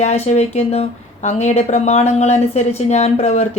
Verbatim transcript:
ആശ വയ്ക്കുന്നു. അങ്ങയുടെ പ്രമാണങ്ങൾ അനുസരിച്ച് ഞാൻ പ്രവർത്തിക്കും.